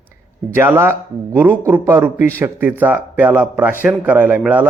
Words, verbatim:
ज्याला गुरुकृपारूपी शक्तीचा प्याला प्राशन करायला मिळाला